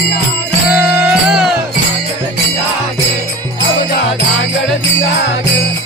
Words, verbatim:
Dhangar Diya